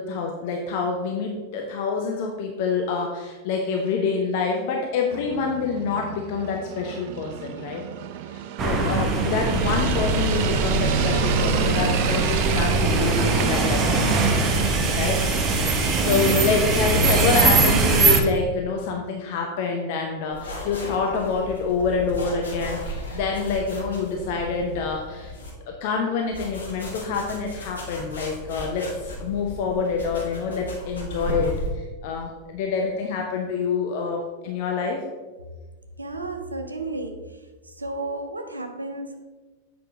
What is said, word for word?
thou- like thou we meet thousands of people uh, like every day in life, but everyone will not become that special person, right? So uh, that one person will become that special person. That's when we start feeling that identity, right? So like has it ever happened to you, like you know something happened and uh, you thought about it over and over again, then like you know you decided uh, can't do anything, it's meant to happen, it happened, like uh, let's move forward it, or you know let's enjoy it. uh, did anything happen to you uh, in your life? Yeah, certainly. So, what happens?